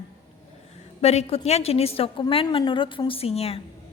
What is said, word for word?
Berikutnya jenis dokumen menurut fungsinya.